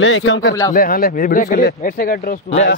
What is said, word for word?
ले एक काम कर ले, हाँ ले मेरी वीडियो ले मेरे से कट रोस्ट ले